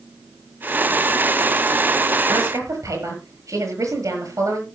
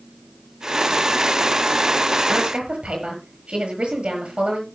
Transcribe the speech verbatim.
On a scrap of paper, she has written down the following